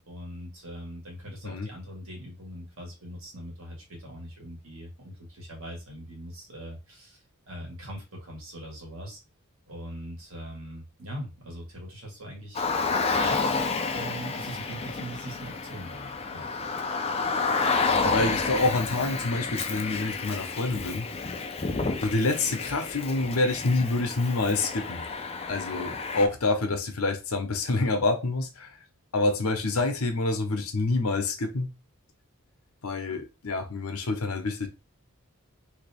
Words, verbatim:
Und, ähm, dann könntest du auch die Mhm. anderen Dehnübungen quasi benutzen, damit du halt später auch nicht irgendwie unglücklicherweise irgendwie muss äh, äh, 'n Krampf bekommst oder so was. Und, ähm, ja, also theoretisch hast du eigentlich alles, um dieses Problem zumindest in Aktion bringen. Ja. Weil ich glaube auch an Tagen zum Beispiel, wenn wenn ich bei meiner Freundin bin, so die letzte Kraftübung werde ich nie würde ich niemals skippen. Also, auch dafür, dass sie vielleicht jetzt da 'n bisschen länger warten muss. Aber zum Beispiel Seitheben oder so würde ich niemals skippen, weil, ja, mir meine Schultern halt wichtig